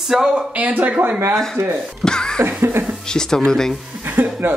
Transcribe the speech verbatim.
So anticlimactic. She's still moving. No.